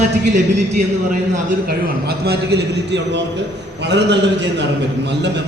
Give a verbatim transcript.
Mathematical ability എന്ന് പറയുന്ന അതൊരു കഴിവാണ്. മാത്തമാറ്റിക്കൽ എബിലിറ്റി ഉള്ളവർക്ക് വളരെ നല്ല വിജയം നേടാൻ പറ്റും. നല്ല